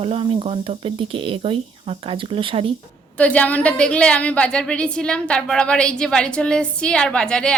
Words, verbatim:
চলো আমি গন্তব্যের দিকে এগোই, আমার কাজগুলো সারি। তো যেমনটা দেখলে আমি বাজার বেরিয়েছিলাম, তারপর আবার এই যে বাড়ি চলে এসেছি। আর বাজারে